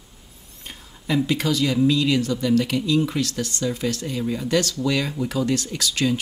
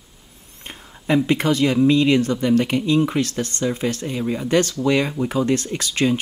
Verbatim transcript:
And because you have millions of them, they can increase the surface area. That's where we call this exchange